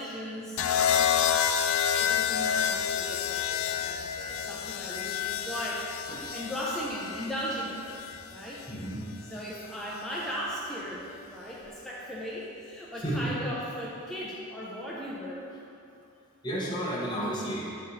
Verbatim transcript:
Engrossing, indulging, right? So if I might ask you, right, respectfully, what kind of a kid or board you were? Yeah, sure. I mean, obviously,